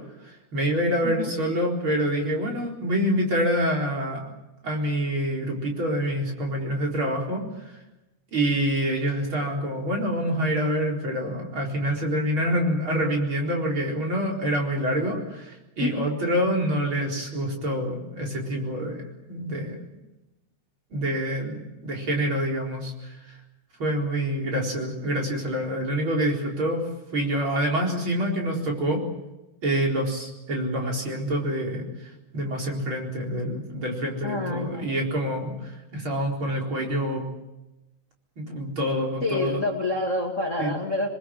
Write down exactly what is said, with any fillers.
Me iba a ir a ver solo, pero dije, bueno, voy a invitar a, a mi grupito de mis compañeros de trabajo. Y ellos estaban como, bueno, vamos a ir a ver, pero al final se terminaron arrepintiendo porque uno era muy largo y Ujú. otro no les gustó ese tipo de, de, de, de género, digamos. Fue muy gracioso, gracioso, la verdad. El único que disfrutó fui yo. Además, encima que nos tocó eh, los, el- los asientos de, de más enfrente, del, del frente de Ah, todo. Y ya. es como, estábamos con el cuello todo, Sí, todo. doblado para Sí, ver